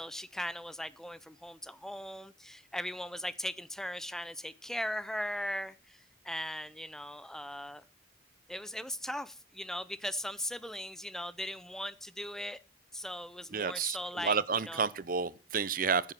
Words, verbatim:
she kind of was like going from home to home. Everyone was like taking turns trying to take care of her, and you know, uh, it was it was tough, you know, because some siblings, you know, they didn't want to do it, so it was Yeah, more it's so a lot like, of you know, uncomfortable things you have to